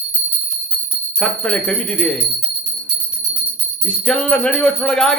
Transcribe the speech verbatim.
ಕತ್ತಲೆ ಕವಿದಿದೆ. ಇಷ್ಟೆಲ್ಲ ನಡೆಯುವಷ್ಟರೊಳಗಾಗಿ